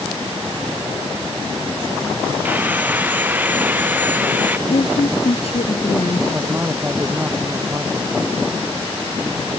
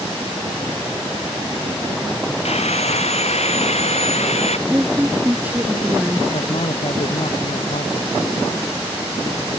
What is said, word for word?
Patients need to agree to have modified the anatomy of heart attacks.